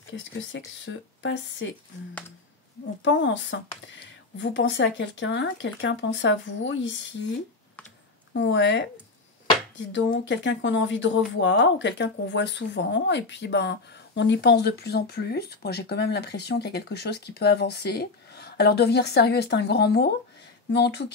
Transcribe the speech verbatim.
Qu'est-ce que c'est que ce passé? On pense. Vous pensez à quelqu'un, quelqu'un pense à vous ici. Ouais. Dis donc, quelqu'un qu'on a envie de revoir ou quelqu'un qu'on voit souvent. Et puis, ben, on y pense de plus en plus. Moi, j'ai quand même l'impression qu'il y a quelque chose qui peut avancer. Alors, devenir sérieux, c'est un grand mot. Mais en tout